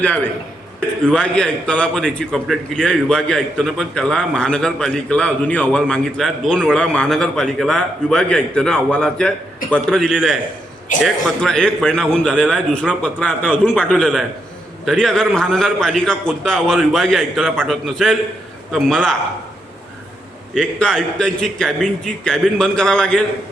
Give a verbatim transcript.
द्यावे. विभागीय आयुक्ताला पण याची कंप्लेंट केली आहे. विभागीय आयुक्तानं पण त्याला महानगरपालिकेला अजूनही अहवाल मागितला आहे. दोन वेळा महानगरपालिकेला विभागीय आयुक्तानं अहवालाचे पत्र दिलेले आहे. एक पत्र एक महिना होऊन झालेला आहे, दुसरं पत्र आता अजून पाठवलेलं आहे. तरी अगर महानगरपालिका कोणता अहवाल विभागीय आयुक्ताला पाठवत नसेल तर मला एक तर आयुक्तांची कॅबिनची कॅबिन बंद करावं लागेल.